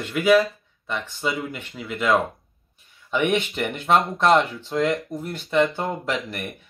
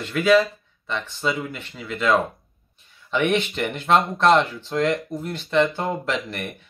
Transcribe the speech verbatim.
Chceš vidět? Tak sleduj dnešní video. Ale ještě, než vám ukážu, co je uvnitř této bedny,